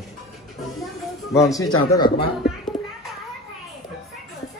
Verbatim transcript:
Vâng, xin chào tất cả các bác.